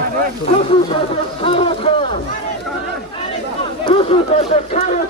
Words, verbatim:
Kuku says carrot. Kuku says carrot.